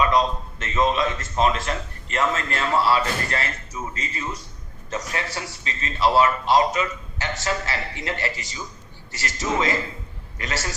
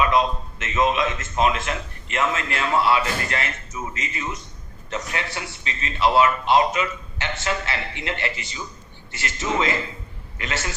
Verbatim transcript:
part of the yoga in this foundation. Yama and Niyama are the designed to reduce the frictions between our outer action and inner attitude. This is two-way relationship.